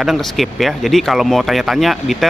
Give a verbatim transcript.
kadang ke skip ya. Jadi kalau mau tanya-tanya detail